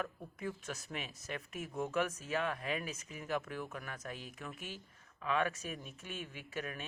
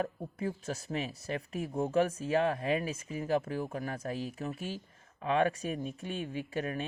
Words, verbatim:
उपयुक्त चश्मे, safety goggles या हैंड स्क्रीन का प्रयोग करना चाहिए, क्योंकि आर्क से निकली विकिरणें